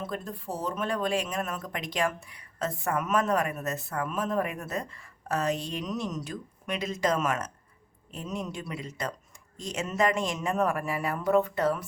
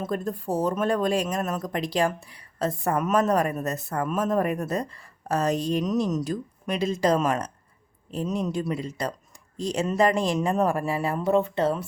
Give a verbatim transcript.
നമുക്കൊരു ഫോർമുല പോലെ എങ്ങനെ നമുക്ക് പഠിക്കാം? സം എന്ന് പറയുന്നത് സം എന്ന് പറയുന്നത് എൻ ഇൻറ്റു മിഡിൽ ടേം ആണ്. N into middle term. ഈ എന്താണ് എൻ എന്ന് പറഞ്ഞാൽ നമ്പർ ഓഫ് ടേംസ്